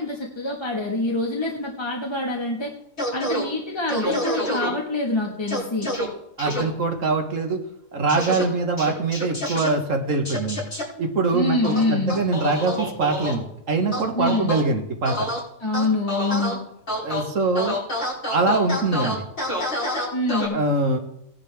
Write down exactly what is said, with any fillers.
ఎంత చక్కగా పాడారు. ఈ రోజుల్లో ఏదైనా పాట పాడాలంటే అంత నీట్ గా అర్థం కావట్లేదు నాకు తెలిసి. అర్థం కూడా కావట్లేదు. రాగాల మీద వాటి మీద ఎక్కువ శ్రద్ధ వెళ్ళిపోయింది. ఇప్పుడు నాకు పెద్దగా నేను రాగాలు తీసి పాడలేను, అయినా కూడా పాడుకోగలిగాను ఈ పాట. సో అలా ఉంటుందండి.